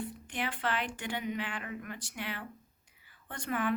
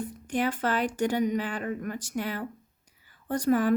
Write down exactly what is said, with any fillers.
Their fight didn't matter much now. Was Mom